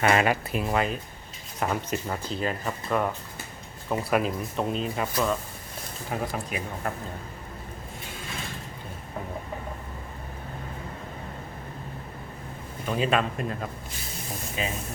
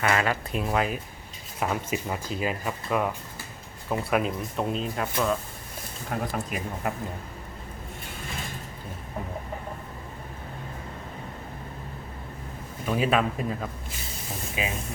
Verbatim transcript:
อ่าแล้วทิ้งไว้สามสิบนาทีแล้วนะครับก็ตรงสนิมตรงนี้นะครับก็ทุกท่านก็สังเกตดูครับเนี่ยตรงนี้ดำขึ้นนะครับตรงตะแกรง